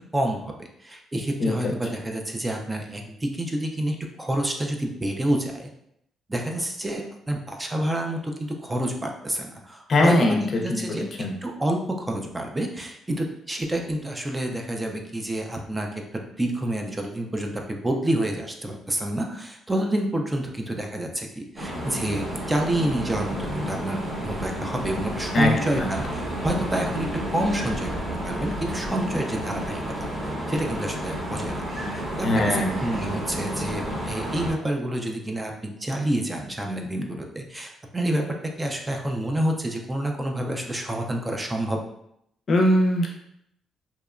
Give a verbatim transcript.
কম হবে। এক্ষেত্রে হুম, হয়তোবা আচ্ছা। দেখা যাচ্ছে যে আপনার একদিকে যদি কিনা একটু খরচটা যদি বেড়েও যায়, দেখা যাচ্ছে যে আপনার বাসা ভাড়ার মতো কিন্তু খরচ বাড়তেছে না। হ্যাঁ, হয়তোবা এটা দেখা ঠিক যাচ্ছে যে বলেছেন। একটু অল্প খরচ বাড়বে। কিন্তু সেটা কিন্তু আসলে দেখা যাবে কি যে আপনাকে একটা দীর্ঘমেয়াদী যতদিন পর্যন্ত আপনি বদলি হয়ে আসতে পারতেছেন না, ততদিন পর্যন্ত কিন্তু দেখা যাচ্ছে কি যে চালিয়ে নিয়ে যাওয়ার মতো কিন্তু আপনার মতো একটা হবে এবং আপনার একদম, সঞ্চয়টা একদম। হয়তোবা এখন একটু কম সঞ্চয় করতে পারবেন। কিন্তু সঞ্চয়ের যে ধারাবাহিকতা সেটা কিন্তু আসলে বজায় রাখবেন। তো আপনার কাছে হ্যাঁ। কি মনে হচ্ছে যে এ এই ব্যাপারগুলো যদি কিনা আপনি চালিয়ে যান সামনের দিনগুলোতে, আপনার এই ব্যাপারটা কি আসলে এখন মনে হচ্ছে যে কোনো না কোনোভাবে আসলে সমাধান করা সম্ভব? উম